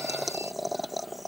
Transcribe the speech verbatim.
(no speech)